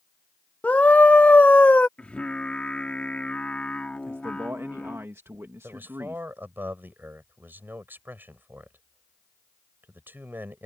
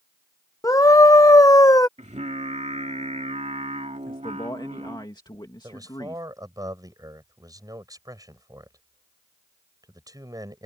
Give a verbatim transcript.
Has the law any eyes to witness your grief? Though as far above the earth was no expression for it. To the two men